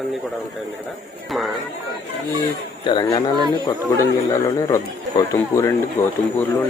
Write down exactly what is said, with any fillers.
అన్నీ కూడా ఉంటాయండి ఇక్కడ. ఈ తెలంగాణలోని కొత్తగూడెం జిల్లాలోని గౌతంపూర్ అండి. గౌతంపూర్లో